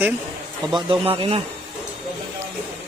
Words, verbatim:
Baba daw makina.